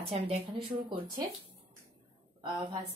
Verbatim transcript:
আচ্ছা আমি দেখানো শুরু করছি। ফার্স্ট